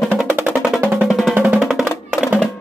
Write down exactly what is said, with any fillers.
(no speech)